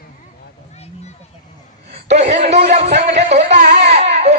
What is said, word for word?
तो हिंदू जब संगठित होता है